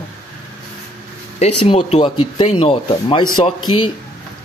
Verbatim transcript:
Esse motor aqui tem nota, mas só que